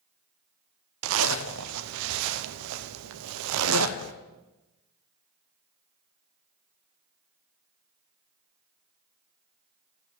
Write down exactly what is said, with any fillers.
(no speech)